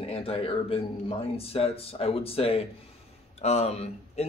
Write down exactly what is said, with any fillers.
anti-urban mindsets. I would say um, in